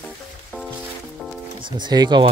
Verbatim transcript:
그래서 새가 와